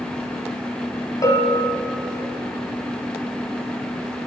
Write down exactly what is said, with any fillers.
(no speech)